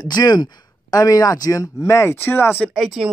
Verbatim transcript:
June, I mean not June, May two thousand eighteen